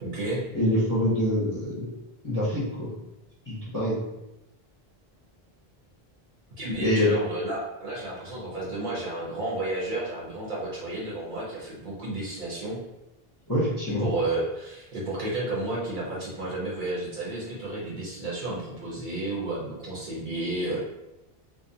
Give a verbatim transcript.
Ok. et les forêts de, d'Afrique, quoi. C'est tout pareil. Ok, mais Et, genre euh, là, là j'ai l'impression qu'en face de moi, j'ai un grand voyageur, j'ai un grand aventurier devant moi qui a fait beaucoup de destinations. ouais, Et effectivement. pour, euh, et pour quelqu'un comme moi qui n'a pratiquement jamais voyagé de sa vie, est-ce que tu aurais des destinations à me proposer ou à me conseiller? euh